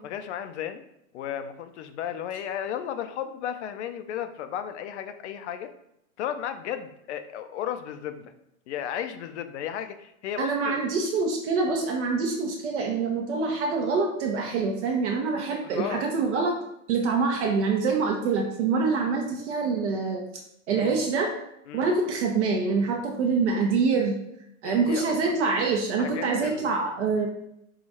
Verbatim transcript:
ما كانش معايا ميزان، وما كنتش بقى اللي هو ايه يلا بالحب بقى فهماني وكده، فبعمل اي حاجه في اي حاجه طلعت معايا بجد. آه، قرص بالزبده يا عيش بالزبده، هي حاجه هي انا ما بصي. عنديش مشكله، بص انا ما عنديش مشكله ان لما اطلع حاجه غلط تبقى حلوه، فاهم يعني؟ انا بحب اه الحاجات الغلط اللي طعمها حلو، يعني زي ما قلت لك في المره اللي عملت فيها ال- العيش ده، امم وانا كنت خدماه يعني، حاطه كل المقادير. آه، ما هي كنتش عايزاه اصلا يطلع عيش، انا كنت حاجات عايزاه يطلع آه،